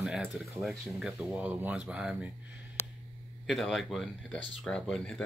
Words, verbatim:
To add to the collection, got the wall of ones behind me. Hit that like button, hit that subscribe button, hit that